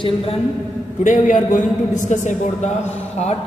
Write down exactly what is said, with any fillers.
Children, today we are going to discuss about the heart